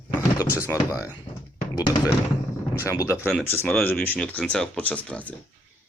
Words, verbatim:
to przesmarowałem. Budaprenę. Musiałem budaprenę przesmarować, żeby mi się nie odkręcało podczas pracy.